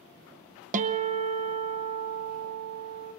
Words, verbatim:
(no speech)